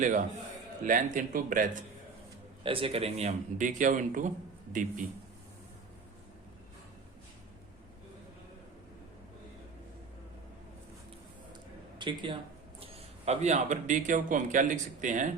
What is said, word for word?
लेगा length into breadth, ऐसे करेंगे हम D Q into D P. ठीक है, अब यहाँ पर डी क्यू को हम क्या लिख सकते हैं,